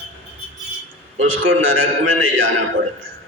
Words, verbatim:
उसको नरक में नहीं जाना पड़ता।